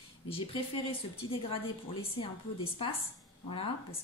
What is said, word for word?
Mais j'ai préféré ce petit dégradé pour laisser un peu d'espace. Voilà, parce